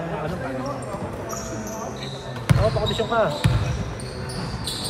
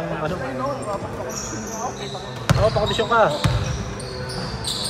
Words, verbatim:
Ano ba? Oh, pakondisyon ka.